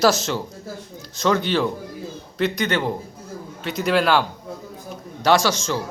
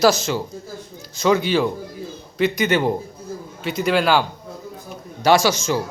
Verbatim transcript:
তস্য স্বর্গীয় পিতৃদেব পিতৃদেবের নাম দাসস্য